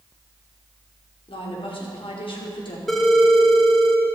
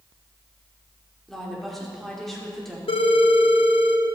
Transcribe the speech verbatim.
Line the butterfly dish with the dough.